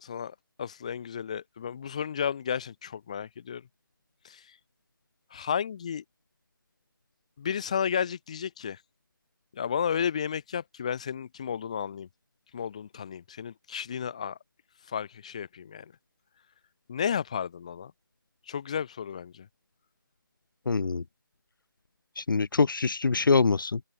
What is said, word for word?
sana asıl en güzeli. Ben bu sorunun cevabını gerçekten çok merak ediyorum. Hangi biri sana gelecek diyecek ki ya bana öyle bir yemek yap ki ben senin kim olduğunu anlayayım. Kim olduğunu tanıyayım. Senin kişiliğini a- fark şey yapayım yani. Ne yapardın ona? Çok güzel bir soru bence. Hmm. Şimdi çok süslü bir şey olmasın.